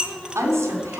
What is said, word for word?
Alles wird